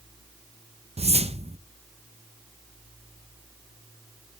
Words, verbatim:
(no speech)